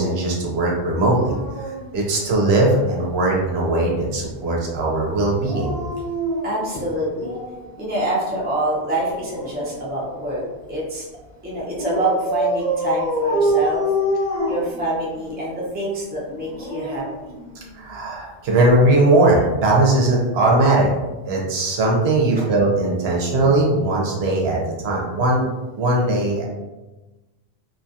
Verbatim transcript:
isn't just to work remotely, it's to live and work in a way that supports our well being. Absolutely. You know, after all, life isn't just about work. It's you know, it's about finding time for yourself, your family, and the things that make you happy. Couldn't agree more. Balance isn't automatic. It's something you build intentionally, one day at a time. One one day